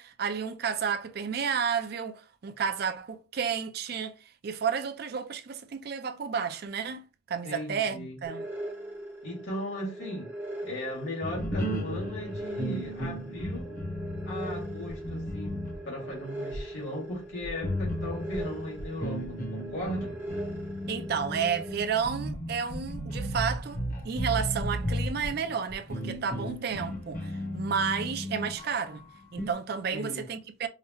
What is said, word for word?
ali um casaco impermeável, um casaco quente, e fora as outras roupas que você tem que levar por baixo, né? Camisa Entendi. térmica. Então, assim, é, a melhor época do ano é de abril a agosto, assim, para fazer um mochilão, porque é a época que tá o verão aí na Europa, tu concorda? Então, é, verão é um, de fato, em relação a clima é melhor, né? Porque tá bom tempo, mas é mais caro. Então também você Sim. tem que pensar